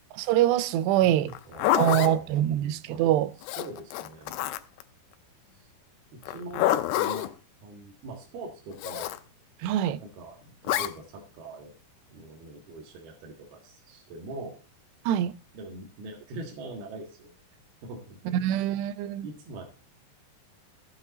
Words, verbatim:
それはすごい、おーって思うんですけど、そうですね。うちもなんかその、まあ、スポーツとか、はい。なんか、例えばサッカーを一緒にやったりとかしても、はい。でもね、やってる時間は長いですよね。うーん。いつまで